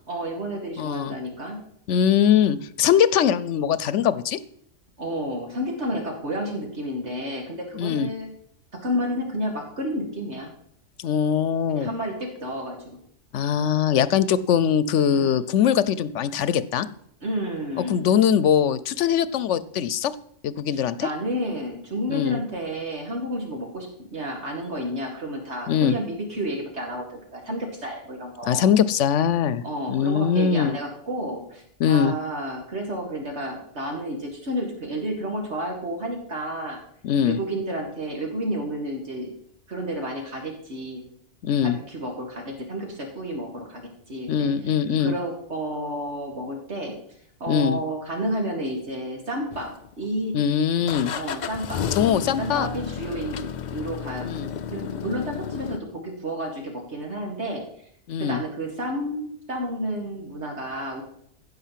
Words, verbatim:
어, 일본 애들이 어, 좋아한다니까. 음, 삼계탕이랑 뭐가 다른가 보지? 어, 삼계탕은 약간 보양식 느낌인데, 근데 음, 그거는 닭 한 마리는 그냥 막 끓인 느낌이야. 그냥 한 어, 마리 띡 넣어가지고. 아, 약간 조금 그 음, 국물 같은 게 좀 많이 다르겠다. 어, 그럼 음. 너는 뭐 추천해줬던 것들 있어? 외국인들한테? 나는 중국 음, 애들한테 한국 음식 뭐 먹고 싶냐, 아는 거 있냐, 그러면 다 코리안 음, 비비큐 얘기밖에 안 하거든. 그러니까 삼겹살, 뭐 이런 아, 거. 삼겹살. 어, 그런 거밖에 얘기 안 음, 해갖고, 음, 아, 그래서 그래 내가, 나는 이제 추천해주고, 그 애들이 그런 걸 좋아하고 하니까, 음, 외국인들한테, 외국인이 오면은 이제 그런 데를 많이 가겠지. 음, 바비큐 먹으러 가겠지. 삼겹살 구이 먹으러 가겠지. 근데, 음, 음, 음, 그런 거 먹을 때, 음, 어, 가능하면은 이제 쌈밥, 이, 음, 어, 쌈밥. 오, 쌈밥이 쌈밥. 주요인으로 가고, 음, 물론 쌈밥집에서도 고기 구워가지고 이렇게 먹기는 하는데, 근데 음, 나는 그 쌈 싸먹는 문화가